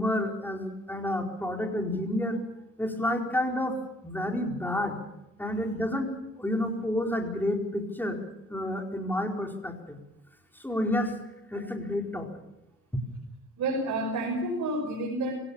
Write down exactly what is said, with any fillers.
as and a product engineer is like kind of very bad, and it doesn't you know pose a great picture uh, in my perspective. So yes, it's a great topic. Well, uh, thank you for giving that